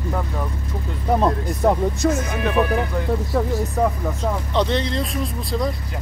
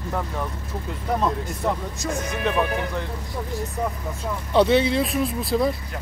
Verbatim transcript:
Gitmem lazım. Çok özür dilerim. Tamam, estağfurullah. Şöyle sizin de vaktinizi ayırın. Tabii tabii, estağfurullah. Sağ olun. Adaya gidiyorsunuz bu sefer?